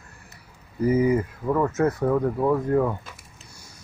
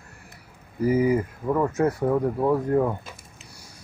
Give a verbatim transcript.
I vrlo često je ovdje dolazio